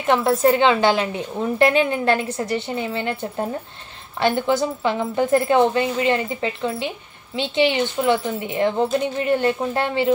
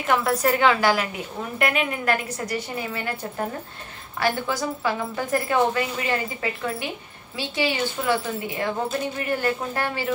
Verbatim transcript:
కంపల్సరీగా ఉండాలండి, ఉంటేనే నేను దానికి సజెషన్ ఏమైనా చెప్తాను. అందుకోసం కంపల్సరీగా ఓపెనింగ్ వీడియో అనేది పెట్టుకోండి, మీకే యూస్ఫుల్ అవుతుంది. ఓపెనింగ్ వీడియో లేకుండా మీరు